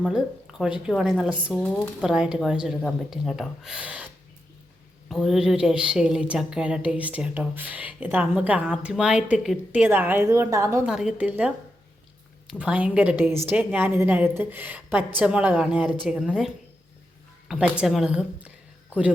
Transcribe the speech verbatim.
നമ്മൾ കുഴയ്ക്കുവാണെങ്കിൽ നല്ല സൂപ്പറായിട്ട് കുഴച്ചെടുക്കാൻ പറ്റും കേട്ടോ. ഒരു രക്ഷയില്ല ഈ ചക്കയുടെ ടേസ്റ്റ് കേട്ടോ. ഇത് നമുക്ക് ആദ്യമായിട്ട് കിട്ടിയതായതുകൊണ്ടാണോന്ന് അറിയത്തില്ല, ഭയങ്കര ടേസ്റ്റ്. ഞാനിതിനകത്ത് പച്ചമുളകാണ് അരച്ചേക്കുന്നത്. പച്ചമുളകും